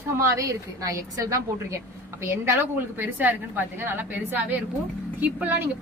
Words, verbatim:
சுத்தமாவே இருக்கு. நான் எக்ஸல் தான் போட்டிருக்கேன். அப்ப எந்த அளவுக்கு உங்களுக்கு பெருசா இருக்குன்னு பாத்துங்க. நல்லா பெருசாவே இருக்கும். ஹிப் எல்லாம் நீங்க